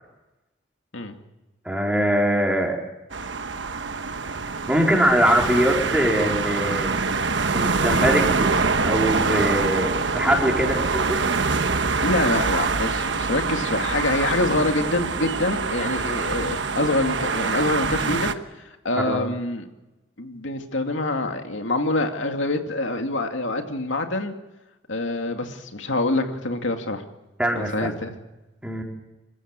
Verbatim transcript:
امم آه، ممكن على العربيات اللي بتتملك او ب- بحبل كده بتتوصل. لا لا لا بص بص ركز في حاجة، هي حاجة صغيرة جدا جدا يعني، آه، أصغر من يعني أصغر من كف إيدك. اه. آم، بنستخدمها يعني، معمولة أغلبية آه، الوق- الأوقات من معدن. آه، بس مش هقول لك أكتر من كده بصراحة. استنى خلاص هي استنى. مم.